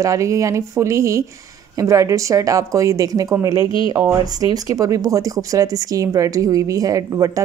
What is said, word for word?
आ रही है, यानी फुली ही एम्ब्रॉयडर्ड शर्ट आपको ये देखने को मिलेगी और स्लीव्स के ऊपर भी बहुत ही खूबसूरत इसकी एम्ब्रॉयडरी हुई भी है। दुपट्टा